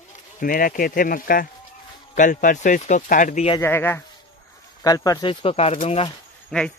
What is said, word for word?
मेरा खेत है मक्का, कल परसों इसको काट दिया जाएगा, कल परसों इसको काट दूंगा गाइस।